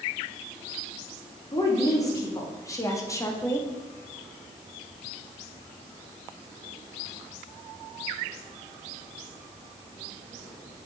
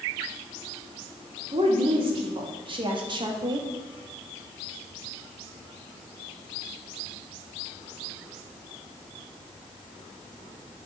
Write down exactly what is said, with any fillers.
"Who are these people?" she asked sharply.